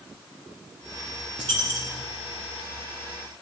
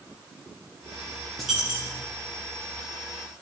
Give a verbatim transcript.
(no speech)